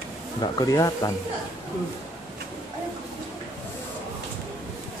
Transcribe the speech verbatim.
nggak kelihatan.